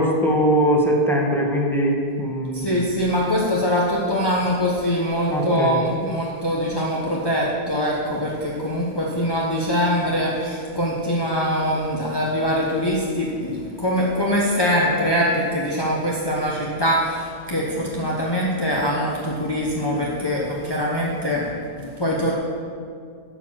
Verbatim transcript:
agosto settembre, quindi... Sì, sì, ma questo sarà tutto un anno così, molto, okay. molto diciamo protetto, ecco, perché comunque fino a dicembre continua ad arrivare turisti, come, come sempre, eh, perché diciamo questa è una città che fortunatamente ha molto turismo, perché chiaramente poi tornare